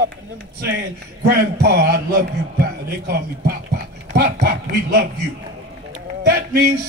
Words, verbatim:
And them saying, Grandpa, I love you, Pop. They call me Pop Pop. Pop Pop, we love you. That means